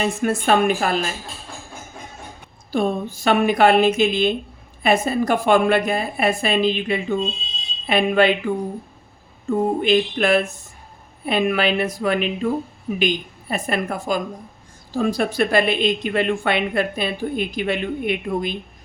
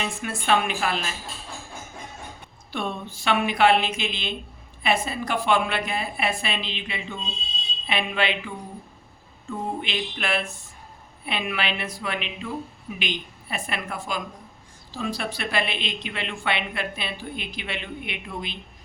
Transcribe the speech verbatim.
इसमें सम निकालना है। तो सम निकालने के लिए एस एन का फॉर्मूला क्या है, S N is equal to N by two to A plus N minus one into D, S N का फॉर्मूला। तो हम सबसे पहले ए की वैल्यू फाइंड करते हैं। तो ए की वैल्यू एट होगी,